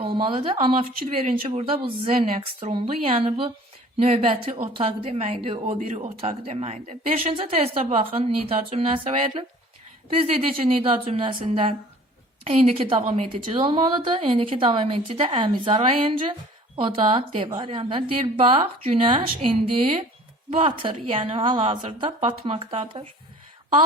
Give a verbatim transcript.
olmalıdır. Amma fikir verin ki, burada bu Xenex roomdur. Yəni bu növbəti otaq deməkdir, o biri otaq deməkdir. beşinci testə baxın, nida cümləsi verilib. Biz dedik ki, nida cümləsində indiki davam edici olmalıdır. İndiki davam edici də əmizar ayıncı. O da D variantı. Deyir, bax, günəş indi batır. Yəni hal-hazırda batmaqdadır.